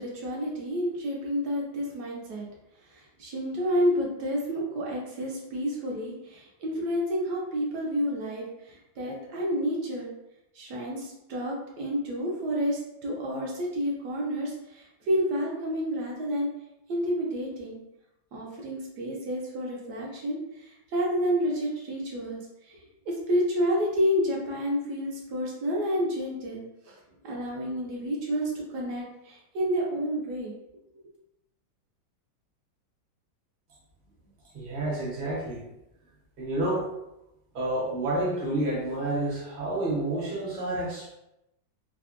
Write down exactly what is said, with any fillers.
spirituality in shaping the, this mindset. Shinto and Buddhism coexist peacefully, influencing how people view life, death, and nature. Shrines tucked into forests to or city corners feel welcoming rather than intimidating, offering spaces for reflection rather than rigid rituals. Spirituality in Japan feels personal and gentle, allowing individuals to connect in their own way. Yes, exactly. And you know, uh, what I truly admire is how emotions are